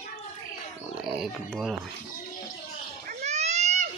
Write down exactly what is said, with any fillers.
অনেক বড়।